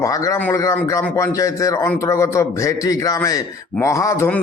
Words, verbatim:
ভাগড়া মূলগ্রাম গ্রাম পঞ্চায়েতের অন্তর্গত ভেটি গ্রামে মহা ধুম